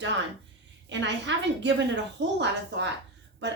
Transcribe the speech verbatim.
done. And I haven't given it a whole lot of thought, but